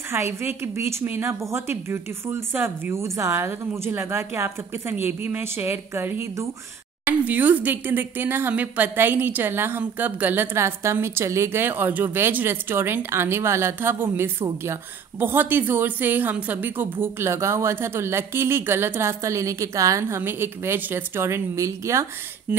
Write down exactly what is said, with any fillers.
Highway के बीच में ना बहुत ही ब्यूटीफुल सा व्यूज आ रहा था, तो मुझे लगा कि आप सबके साथ ये भी मैं शेयर कर ही दूँ। एंड व्यूज देखते देखते ना हमें पता ही नहीं चला हम कब गलत रास्ता में चले गए और जो वेज रेस्टोरेंट आने वाला था वो मिस हो गया। बहुत ही जोर से हम सभी को भूख लगा हुआ था, तो लकीली गलत रास्ता लेने के कारण हमें एक वेज रेस्टोरेंट मिल गया।